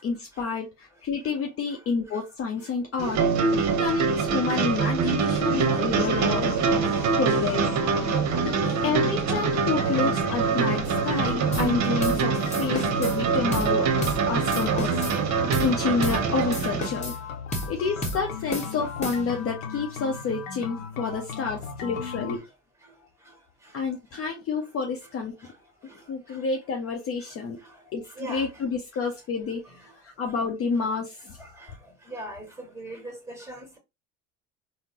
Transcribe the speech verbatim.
inspired creativity in both science and art, turning human imagination into a labor of progress. Every child who looks at night sky and dreams of space could be tomorrow's astronauts, engineer or researcher. It is that sense of wonder that keeps us reaching for the stars literally. And thank you for this con- great conversation. It's Yeah, great to discuss with the about the Mars. yeah, it's a great discussion.